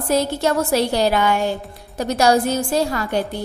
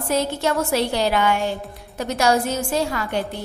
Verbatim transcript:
से कि क्या वो सही कह रहा है, तभी ताऊ जी उसे हाँ कहती है।